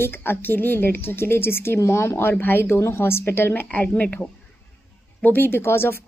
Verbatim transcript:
एक अकेली लड़की के लिए जिसकी मॉम और भाई दोनों हॉस्पिटल में एडमिट हो, वो भी बिकॉज ऑफ